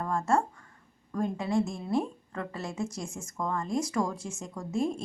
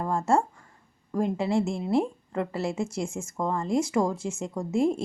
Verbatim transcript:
తర్వాత వెంటనే దీనిని రొట్టెలు అయితే చేసేసుకోవాలి. స్టోర్ చేసే కొద్దీ